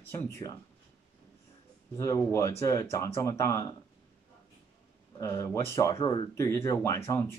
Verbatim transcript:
兴趣啊，就是我这长这么大，呃，我小时候对于这晚上去